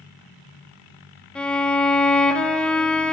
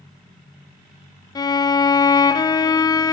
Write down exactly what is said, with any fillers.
(no speech)